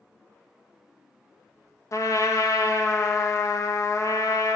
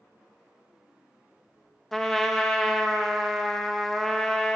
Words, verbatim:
(no speech)